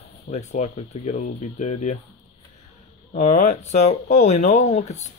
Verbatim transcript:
less likely to get a little bit dirtier. Alright, so all in all, look, it's